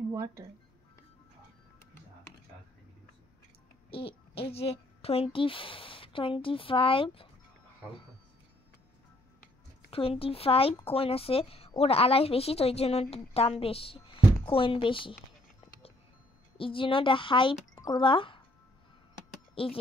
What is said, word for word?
Water. Is it twenty, twenty-five? twenty-five coin আছে ওর আলাই বেশি তো এইজন্য দাম বেশি coin বেশি এইজন্য এটা হাই করবা